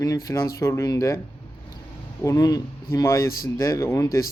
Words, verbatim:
finansörlüğünde, onun himayesinde ve onun desteğinde